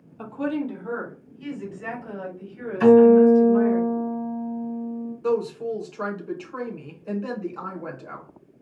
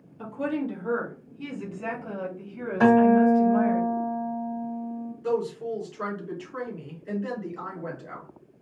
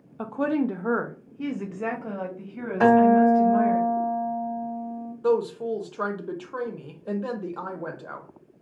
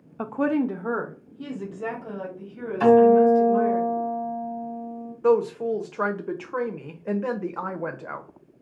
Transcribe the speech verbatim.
According to her, he is exactly like the heroes I most admired. Those fools tried to betray me, and then the eye went out.